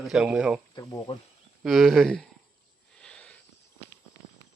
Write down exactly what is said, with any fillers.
เครื่องมือเขาจากโบกกันเอ้ย